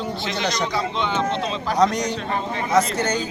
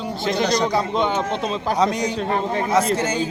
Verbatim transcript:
আমি আজকের এই